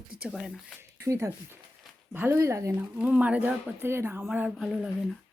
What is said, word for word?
ইচ্ছা করে না, শুয়ে থাকি, ভালোই লাগে না। আমার মারা যাওয়ার পর থেকে না আমার আর ভালো লাগে না।